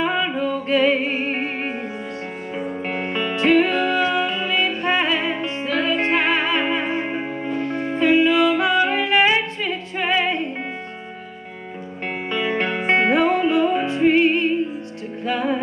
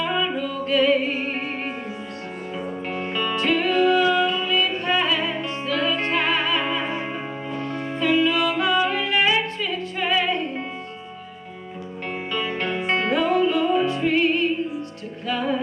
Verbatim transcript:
No games to only pass the time, and no more electric trains, no more trees to climb.